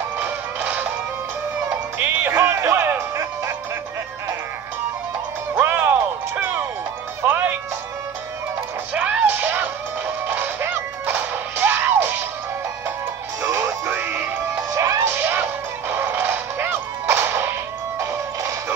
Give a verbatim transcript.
E-Honda. Round two, fight.